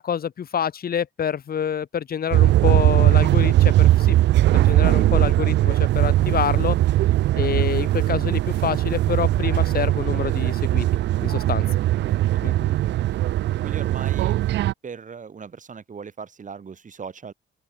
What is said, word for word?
Cosa più facile per f per generare un po' l'algori ceh per sì, per generare un po' l'algoritmo, ceh per attivarlo, ehm, in quel caso lì è più facile, però prima serve un numero di seguiti, in sostanza. Quindi ormai Oka per una persona che vuole farsi largo sui social